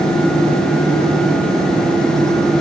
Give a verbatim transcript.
(no speech)